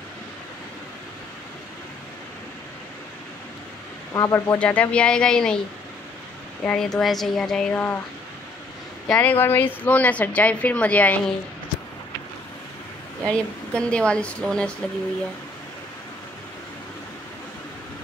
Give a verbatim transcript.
वहाँ पर पहुँच जाता है। अभी आएगा ही नहीं यार, ये तो ऐसे ही आ जाएगा यार। एक बार मेरी स्लोनेस हट जाए फिर मज़े आएंगे यार। ये गंदे वाली स्लोनेस लगी हुई है।